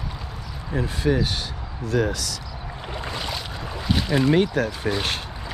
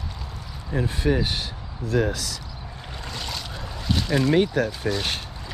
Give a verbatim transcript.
and fish this and mate that fish